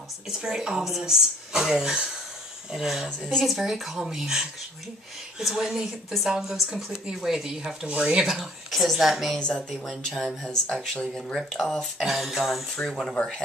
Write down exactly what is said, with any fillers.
It's very ominous. It is. It is. I think it's very calming, actually. It's when they, the sound goes completely away that you have to worry about it. Because that means that the wind chime has actually been ripped off and gone through one of our heads.